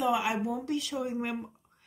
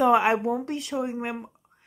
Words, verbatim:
so I won't be showing them